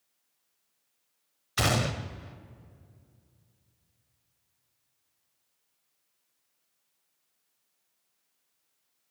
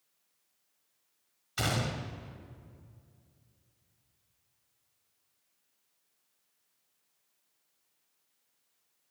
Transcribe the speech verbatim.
(no speech)